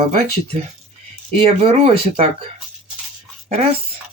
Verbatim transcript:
Бачите? І я беру ось отак. Раз.